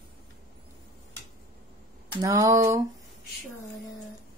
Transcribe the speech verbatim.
Now. Sure.